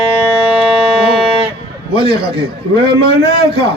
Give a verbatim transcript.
Wali kake. Wemaneka.